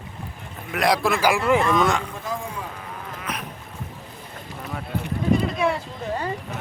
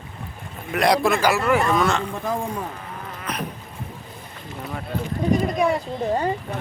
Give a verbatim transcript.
black colour ఏమన్నా